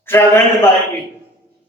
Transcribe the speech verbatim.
traveled by it.